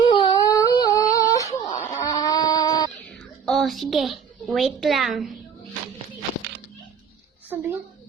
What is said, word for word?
Oh, sige. Wait lang. Sabi